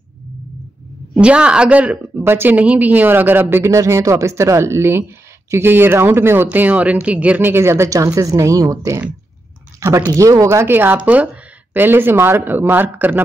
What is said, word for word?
या अगर बच्चे नहीं भी हैं और अगर आप बिगिनर हैं तो आप इस तरह लें, क्योंकि ये राउंड में होते हैं और इनके गिरने के ज्यादा चांसेस नहीं होते हैं। बट ये होगा कि आप पहले से मार्क मार्क करना